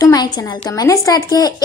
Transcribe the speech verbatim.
To my channel. तो मैंने start किया